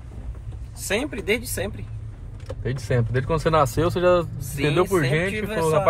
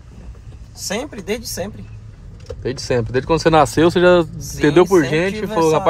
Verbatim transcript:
Sempre, desde sempre. Desde sempre. Desde quando você nasceu, você já Sim, entendeu por gente e falou, essa... rapaz,